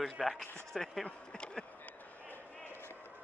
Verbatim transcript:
Goes back the same.